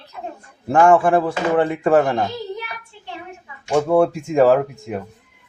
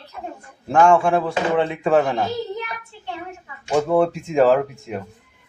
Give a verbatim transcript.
না ওখানে বসলে ওরা লিখতে পারবে না। ওই ওই পিছিয়ে যাও, আরো পিছিয়ে যাও।